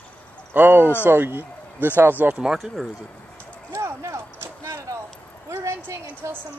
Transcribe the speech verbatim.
Oh, uh, so you, this house is off the market, or is it? No, no, not at all. We're renting until some